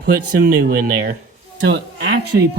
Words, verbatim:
put some new in there. So actually